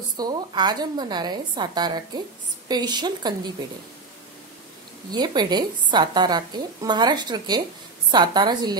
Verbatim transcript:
दोस्तों आज हम बना रहे हैं सातारा के स्पेशल कंदी पेड़े। ये पेड़े सातारा के महाराष्ट्र के सातारा जिले